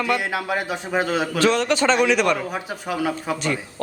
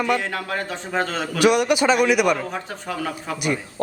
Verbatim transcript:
নাম্বারে দর্শক ভাইরা যোগাযোগ করে ছটা গরু নিতে পারবে। হোয়াটসঅ্যাপ সব সব পাবে।